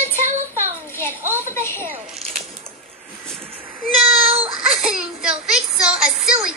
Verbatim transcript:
The telephone get over the hill. No, I don't think so. A silly